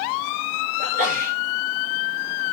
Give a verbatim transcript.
(no speech)